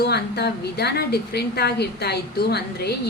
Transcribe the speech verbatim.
ಅಂತ ವಿಧಾನ ಡಿಫ್ರೆಂಟ್ ಆಗಿರ್ತಾ ಇತ್ತು. ಅಂದ್ರೆ